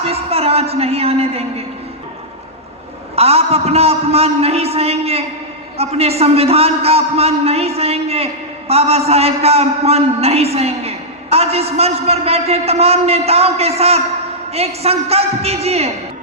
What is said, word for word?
इस पर आंच नहीं आने देंगे। आप अपना अपमान नहीं सहेंगे, अपने संविधान का अपमान नहीं सहेंगे, बाबा साहेब का अपमान नहीं सहेंगे। आज इस मंच पर बैठे तमाम नेताओं के साथ एक संकल्प कीजिए,